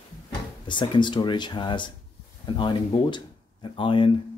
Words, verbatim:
The second storage has an ironing board, an iron,